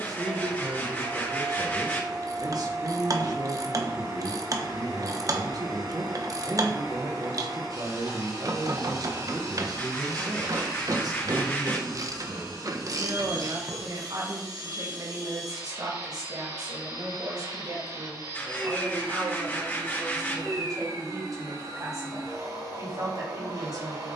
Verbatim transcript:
Felt that Indians